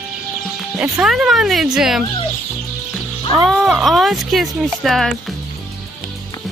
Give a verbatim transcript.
Efendim anneciğim. Aa, ağaç kesmişler.